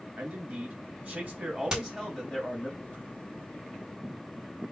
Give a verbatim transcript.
And indeed, Shakespeare always held that there are no